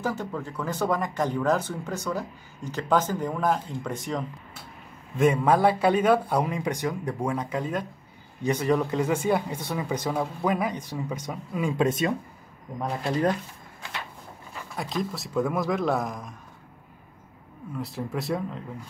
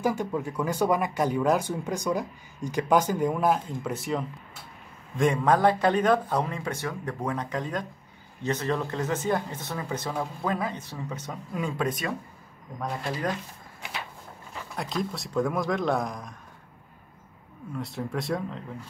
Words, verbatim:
porque con eso van a calibrar su impresora y que pasen de una impresión de mala calidad a una impresión de buena calidad. Y eso yo lo que les decía, esta es una impresión buena y es una impresión, una impresión de mala calidad. Aquí pues si podemos ver la nuestra impresión, ay, bueno,